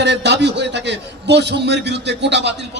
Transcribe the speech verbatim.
দাবি হয়ে থাকে বৈষম্যের বিরুদ্ধে কোটা বাতিল